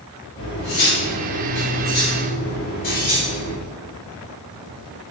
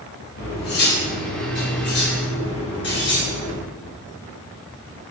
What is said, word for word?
(no speech)